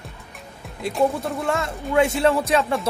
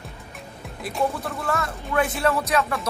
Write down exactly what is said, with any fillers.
এই কবুতরগুলা উড়াইছিলাম হচ্ছে আপনার